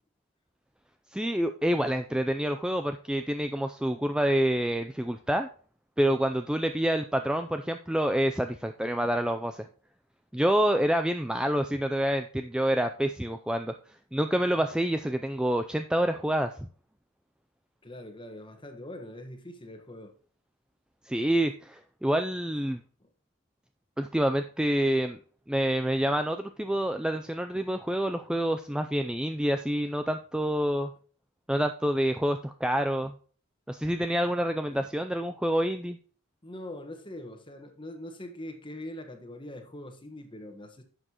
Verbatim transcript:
Sí, es igual, es entretenido el juego porque tiene como su curva de dificultad, pero cuando tú le pillas el patrón, por ejemplo, es satisfactorio matar a los bosses. Yo era bien malo, si no te voy a mentir, yo era pésimo jugando. Nunca me lo pasé y eso que tengo ochenta horas jugadas. Claro, claro, es bastante bueno, es difícil el juego. Sí, igual últimamente me, me llaman otro tipo, la atención otro tipo de juegos, los juegos más bien indie, así, no tanto, no tanto de juegos estos caros. No sé si tenía alguna recomendación de algún juego indie. No, no sé, o sea, no, no- no sé qué, qué es bien la categoría de juegos indie, pero me haces.